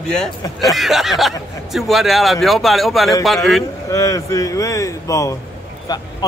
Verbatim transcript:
Bien. Tu vois derrière la bière, on parlait, on parlait euh, pas une. Euh, oui, bon. Ça,